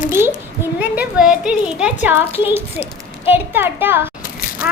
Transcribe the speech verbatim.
ഇന്നെൻ്റെ birthday chocolates എടുത്തോട്ടോ.